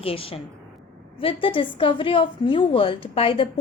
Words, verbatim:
With the discovery of New World by the